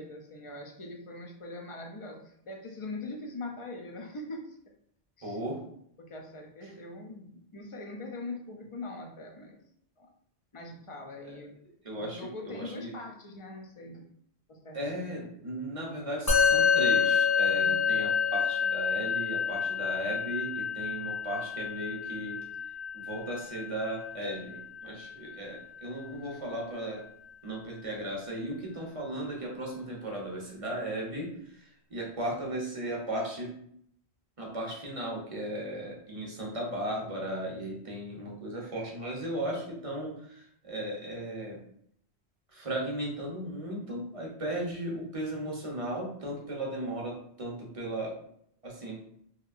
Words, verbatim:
Assim, eu acho que ele foi uma escolha maravilhosa. Deve ter sido muito difícil matar ele, né? Pô, Porque a série perdeu, não sei, não perdeu muito público não até, mas, mas fala aí. eu O acho, jogo eu tem acho duas que. partes, né? Não sei. Posso estar errado. É, na verdade são três. É, tem a parte da Ellie, a parte da Abby e tem uma parte que é meio que volta a ser da Ellie. Mas é, eu não vou falar para não perder a graça. E o que estão falando é que a próxima temporada vai ser da Abby e a quarta vai ser a parte a parte final, que é em Santa Bárbara, e aí tem uma coisa forte. Mas eu acho que estão fragmentando muito, aí perde o peso emocional, tanto pela demora, tanto pela, assim,